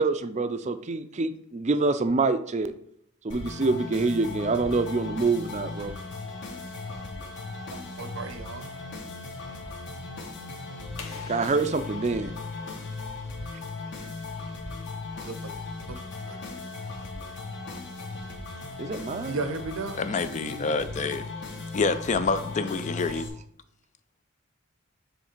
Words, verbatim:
brother, so keep keep giving us a mic check so we can see if we can hear you again. I don't know if you're on the move or not, bro. What are you on? I heard something then. Is it mine? Y'all hear me now? That may be uh, Dave. Yeah, Tim, I think we can hear you.